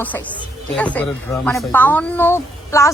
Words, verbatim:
size, ঠিক আছে, মানে বাউন্ন প্লাস